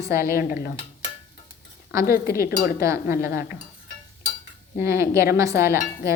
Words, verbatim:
മസാലയുണ്ടല്ലോ അത് ഇത്തിരി ഇട്ട് കൊടുത്താൽ നല്ലതാട്ടോ. പിന്നെ ഗരം മസാല